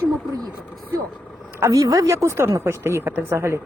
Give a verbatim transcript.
хочемо проїхати. Все. А ви в яку сторону хочете їхати взагалі?